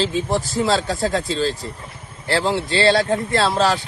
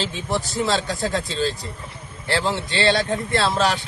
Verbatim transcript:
বিপদসীমার কাছাকাছি রয়েছে এবং যে এলাকাটিতে আমরা